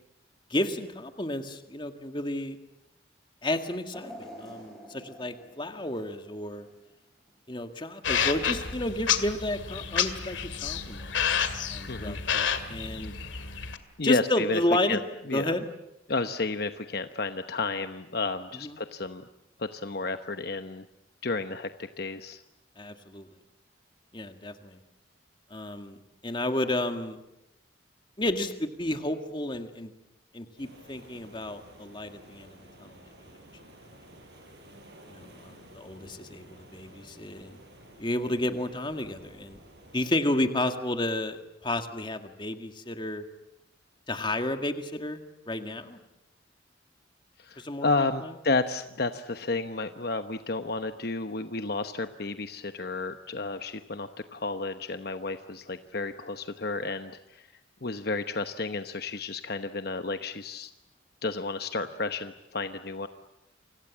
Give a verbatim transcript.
gifts and compliments, you know, can really add some excitement, um, such as like flowers or you know chocolates, or just you know give give that com- unexpected compliment um, throughout the day. And just Yes, the, even the if we line. can't, Go yeah. ahead. I would say even if we can't find the time, um, just Hmm. put some put some more effort in during the hectic days. Absolutely. Yeah, definitely. Um, and I would um yeah just be be hopeful and and and keep thinking about the light at the end of the tunnel, like you mentioned. You know, um, the oldest is able to babysit, and you're able to get more time together. And do you think it would be possible to possibly have a babysitter to hire a babysitter right now for some more family Um, time? that's that's the thing. My uh, we don't want to do. We, we lost our babysitter. Uh, she went off to college, and my wife was like very close with her and was very trusting, and so she's just kind of in a like she's doesn't want to start fresh and find a new one.